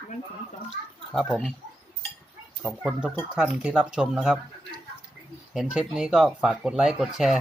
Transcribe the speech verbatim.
ครับผมขอบคุณทุกๆท่านที่รับชมนะครับเห็นคลิปนี้ก็ฝากกดไลค์กดแชร์